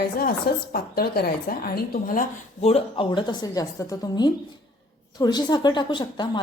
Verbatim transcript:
असंच पातळ करायचं आहे आणि तुम्हाला गोड आवडत असेल जास्त तर तुम्ही थोडीशी साखर टाकू शकता.